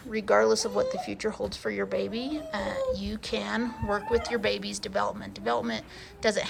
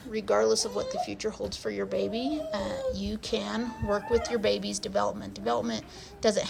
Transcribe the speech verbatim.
regardless of what the future holds for your baby, uh, you can work with your baby's development. Development doesn't